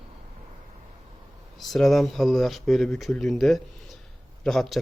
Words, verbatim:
Sıradan halılar böyle büküldüğünde rahatça